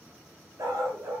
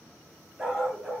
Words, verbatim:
(no speech)